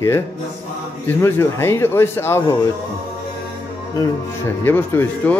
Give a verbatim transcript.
Ja? Das muss ja heute alles aufhalten. Ja, was du jetzt da?